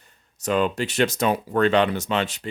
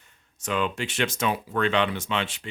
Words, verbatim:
So big ships, don't worry about them as much.